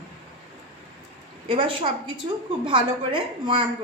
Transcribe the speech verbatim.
এবার সব কিছু খুব ভালো করে ময়াম